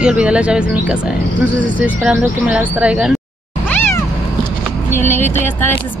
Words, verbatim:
y olvidé las llaves de mi casa, entonces estoy esperando que me las traigan. Y el negrito ya está desesperado.